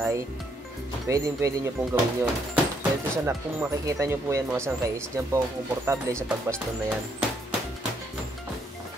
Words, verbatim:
ay pwedeng pwede nyo pong gawin yun. So ito sana, kung makikita nyo po yan mga sangkay, is dyan po komportable sa pagbaston na yan.